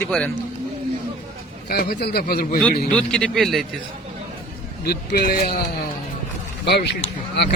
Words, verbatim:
पर्यंत काय होईल दहा पाच रुपये दूध किती पेल आहे तीच दूध पेळ बावीस लिटर